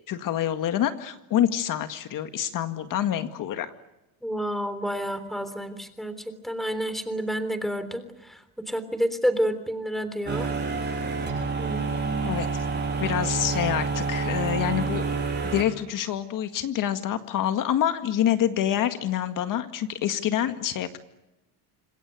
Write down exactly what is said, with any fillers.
Türk Hava Yolları'nın on iki saat sürüyor İstanbul'dan Vancouver'a. Wow, bayağı fazlaymış gerçekten. Aynen şimdi ben de gördüm. Uçak bileti de dört bin lira diyor. Evet, biraz şey artık e, yani bu direkt uçuş olduğu için biraz daha pahalı ama yine de değer inan bana. Çünkü eskiden şey yap